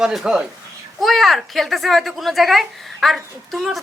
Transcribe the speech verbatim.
কই আর খেলতেছে হয়তো কোনো জায়গায়, আর তুমিও